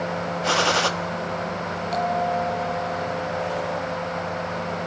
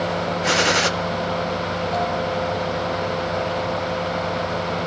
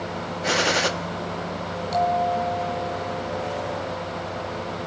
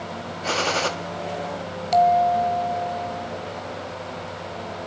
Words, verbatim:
(no speech)